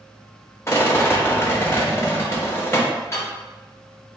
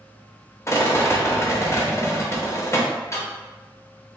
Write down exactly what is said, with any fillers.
(no speech)